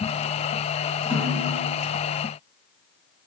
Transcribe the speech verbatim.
(no speech)